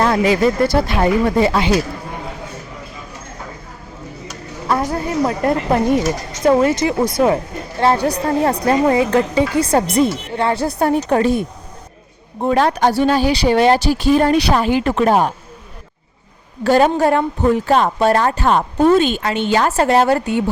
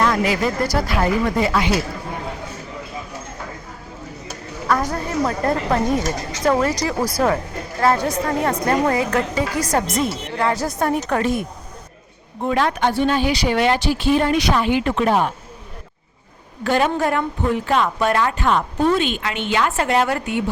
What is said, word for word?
नैवेद्याच्या थाळीमध्ये आहेत. आज आहे मटर पनीर, चवळीची उसळ, राजस्थानी असल्यामुळे गट्टे की सब्जी, राजस्थानी कढी. गोडात अजून आहे शेवयाची खीर आणि शाही तुकडा. गरम गरम फुलका, पराठा, पुरी आणि या सगळ्यावरती